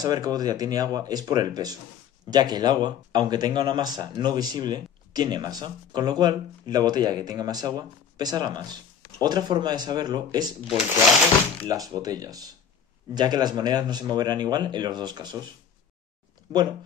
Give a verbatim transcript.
saber qué botella tiene agua es por el peso, ya que el agua, aunque tenga una masa no visible, tiene masa, con lo cual la botella que tenga más agua pesará más. Otra forma de saberlo es volteando las botellas, ya que las monedas no se moverán igual en los dos casos. Bueno,